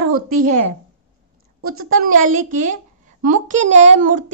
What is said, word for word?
होती है। उच्चतम न्यायालय के मुख्य न्यायमूर्ति